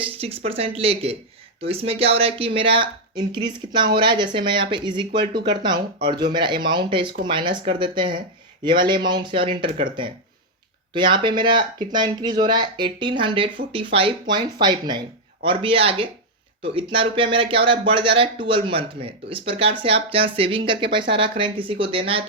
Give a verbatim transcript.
Six percent लेके, तो इसमें क्या हो रहा है कि मेरा इंक्रीज कितना हो रहा है, जैसे मैं यहाँ पे इज इक्वल टू करता हूँ और जो मेरा अमाउंट है इसको माइनस कर देते हैं ये वाले अमाउंट से और इंटर करते हैं, तो यहाँ पे मेरा कितना इंक्रीज हो रहा है eighteen hundred forty five point five nine, और भी है आगे, तो इतना रुपया मेरा क्या हो रहा है बढ़ जा रहा है ट्वेल्व मंथ में। तो इस प्रकार से आप जहाँ सेविंग करके पैसा रख रहे हैं किसी को देना है